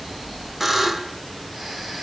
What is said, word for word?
(no speech)